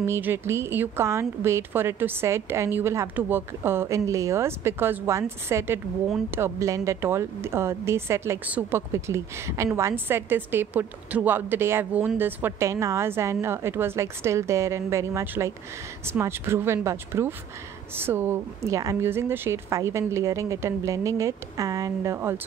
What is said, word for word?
immediately. You can't wait for it to set, and you will have to work uh, in layers, because once set it won't uh, blend at all. Uh, they set like super quickly, and once set they stay put throughout the day. I've worn this for ten hours and uh, it was like still there and very much like smudge proof and budge proof. So yeah, I'm using the shade five and layering it and blending it, and uh, also